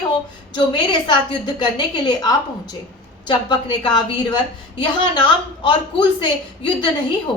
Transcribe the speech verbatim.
हो जो मेरे साथ युद्ध करने के लिए आ पहुंचे। चंपक ने कहा, वीरवर, यहाँ नाम और कुल से युद्ध नहीं हो,